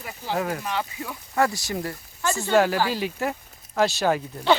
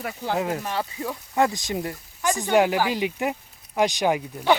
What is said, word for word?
Kulaklarım evet. Ne yapıyor? Hadi şimdi hadi sizlerle birlikte aşağı gidelim.